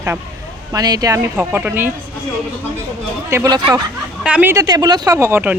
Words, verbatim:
খাম মানে এতিয়া আমি ভকতনি টেবুলত খাওঁ আমি এতিয়া টেবুলত খাওঁ ভকতনি